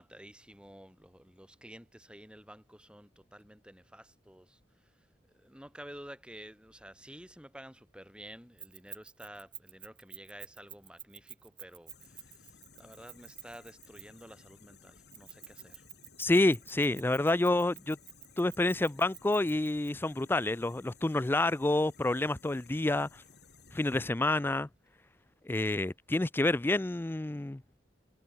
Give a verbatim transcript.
matadísimo, los, los clientes ahí en el banco son totalmente nefastos. No cabe duda que, o sea, sí, se me pagan súper bien, el dinero está, el dinero que me llega es algo magnífico, pero la verdad me está destruyendo la salud mental, no sé qué hacer. Sí, sí, la verdad yo, yo tuve experiencia en banco y son brutales, los, los turnos largos, problemas todo el día, fines de semana, eh, tienes que ver bien